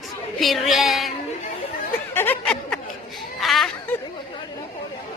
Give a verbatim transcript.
experience. Ah.